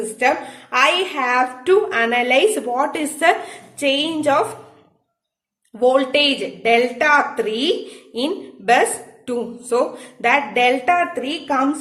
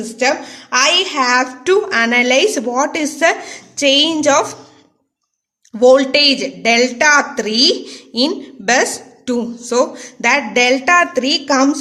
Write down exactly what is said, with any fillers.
system, I have to analyze what is the change of voltage delta three in bus two. So that delta three comes